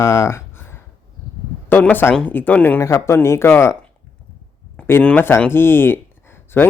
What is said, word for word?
ต้นมะสังอีกต้นหนึ่งนะครับต้นนี้ก็เป็นมะสังที่สวย